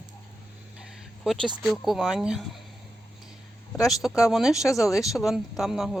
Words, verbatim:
хоче спілкування. Решту вони ще залишила там на городі.